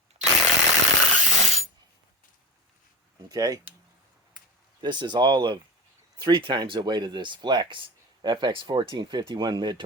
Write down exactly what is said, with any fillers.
Okay, this is all of three times the weight of this Flex F X fourteen fifty-one mid